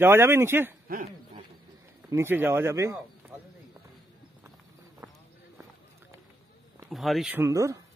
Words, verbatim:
যাওয়া যাবে নিচে? হ্যাঁ, নিচে যাওয়া যাবে। ভারী সুন্দর।